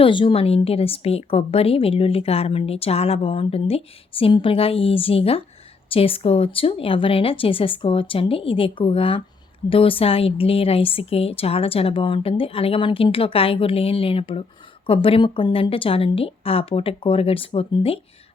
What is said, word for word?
ఈరోజు మన ఇంటి రెసిపీ కొబ్బరి వెల్లుల్లి కారం అండి. చాలా బాగుంటుంది, సింపుల్గా ఈజీగా చేసుకోవచ్చు, ఎవరైనా చేసేసుకోవచ్చు అండి. ఇది ఎక్కువగా దోశ, ఇడ్లీ, రైస్కి చాలా చాలా బాగుంటుంది. అలాగే మనకి ఇంట్లో కాయగూరలు ఏం లేనప్పుడు కొబ్బరి ముక్క ఉందంటే చాలండి, ఆ పూటకి కూర గడిచిపోతుంది.